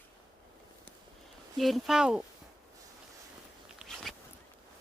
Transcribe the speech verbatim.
ยืนเฝ้า